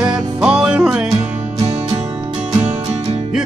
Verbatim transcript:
that falling rain.